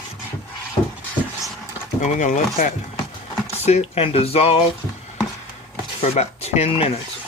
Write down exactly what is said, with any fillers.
And we're going to let that sit and dissolve for about ten minutes.